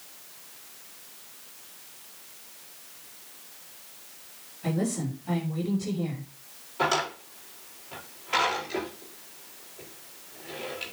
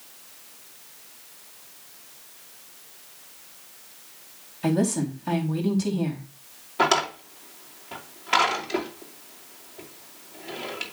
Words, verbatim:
I listen. I am waiting to hear.